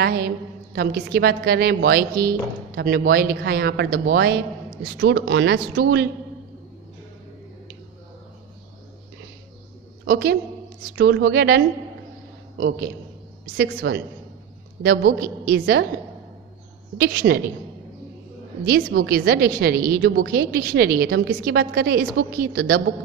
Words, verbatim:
है तो हम किसकी बात कर रहे हैं, बॉय की। तो हमने बॉय लिखा है यहाँ पर, the boy stood on a stool. Okay, stool हो गया, done. Okay, six one, the book is a dictionary. This book is a dictionary, ये जो बुक है एक डिक्शनरी है। तो हम किसकी बात कर रहे हैं, इस बुक की। तो द बुक